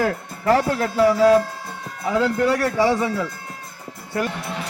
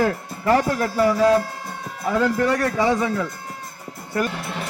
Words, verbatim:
காப்பு கட்டினவங்க, அதன் பிறகு கலசங்கள்.